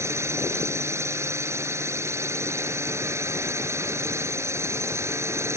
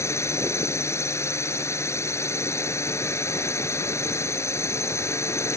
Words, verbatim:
(no speech)